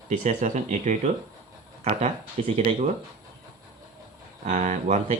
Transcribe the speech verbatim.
পিছে চোৱাচোন এইটো এইটো কাটা পিচিকি থাকিব ওৱান চাইড